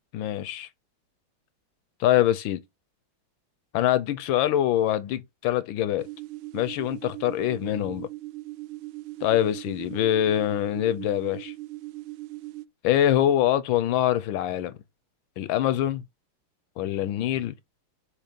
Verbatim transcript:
ماشي. طيب يا سيدي، انا هديك سؤال وهديك ثلاث اجابات. ماشي، وانت اختار ايه منهم بقى. طيب يا سيدي ب... نبدأ يا باشا. ايه هو اطول نهر في العالم؟ الامازون ولا النيل